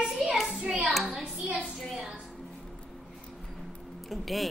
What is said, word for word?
I see a straws. I see a straws. Oh, dang.